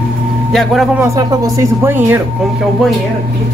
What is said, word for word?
E agora eu vou mostrar pra vocês o banheiro, como que é o banheiro aqui.